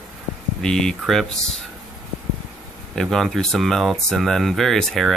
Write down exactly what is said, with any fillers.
the crypts. They've gone through some melts, and then various hair